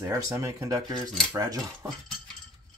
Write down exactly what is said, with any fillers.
They are semiconductors and they're fragile.